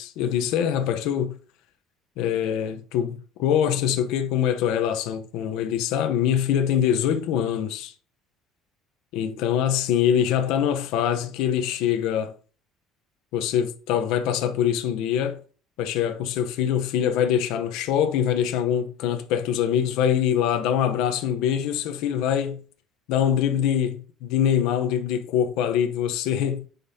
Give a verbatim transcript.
Eu disse, é, rapaz, tu, é, tu gosta, sei o quê, como é a tua relação com ele? Disse, ah, minha filha tem dezoito anos. Então, assim, ele já está numa fase que ele chega, você tá, vai passar por isso um dia, vai chegar com seu filho ou filha, vai deixar no shopping, vai deixar em algum canto perto dos amigos, vai ir lá dar um abraço e um beijo, e o seu filho vai dar um drible de, de Neymar, um drible de corpo ali de você.